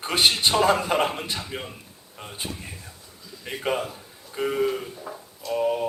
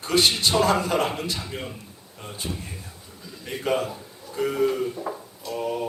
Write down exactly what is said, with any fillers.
그 실천한 사람은 장면 종이에요. 그러니까 그 어.